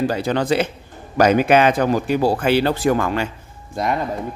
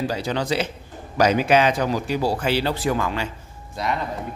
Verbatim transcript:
bảy cho nó dễ. bảy mươi k cho một cái bộ khay inox siêu mỏng này, giá là bảy mươi